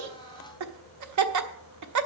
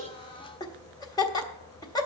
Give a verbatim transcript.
(no speech)